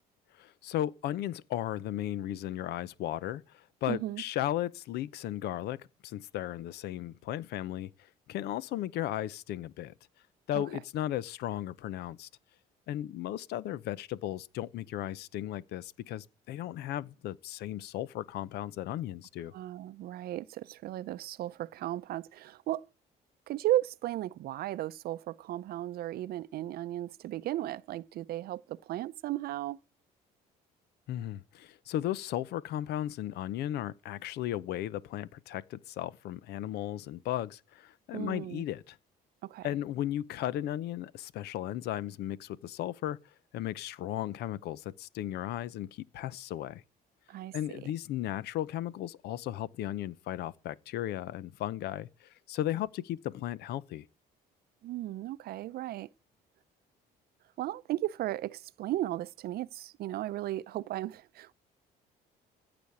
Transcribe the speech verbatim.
So, onions are the main reason your eyes water, but Hmm. shallots, leeks, and garlic, since they're in the same plant family, can also make your eyes sting a bit, though Okay. it's not as strong or pronounced. And most other vegetables don't make your eyes sting like this because they don't have the same sulfur compounds that onions do. Uh, right. So it's really those sulfur compounds. Well, could you explain like why those sulfur compounds are even in onions to begin with? Like, do they help the plant somehow? Mhm. So, those sulfur compounds in onion are actually a way the plant protects itself from animals and bugs that might Mm, eat it. okay. And when you cut an onion, special enzymes mix with the sulfur and make strong chemicals that sting your eyes and keep pests away. I And see. these natural chemicals also help the onion fight off bacteria and fungi, so they help to keep the plant healthy. Mm, okay. Right. Well, thank you for explaining all this to me. It's, you know, I really hope I'm